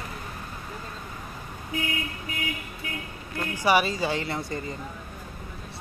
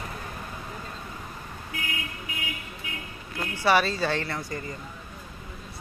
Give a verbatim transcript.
तुम सारे ही जाहिल हैं उस एरिया में।